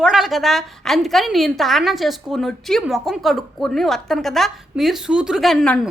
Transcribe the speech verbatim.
చూడాలి కదా, అందుకని నేను తానం చేసుకొని వచ్చి ముఖం కడుక్కొని వస్తాను కదా, మీరు సూతురుగా నన్ను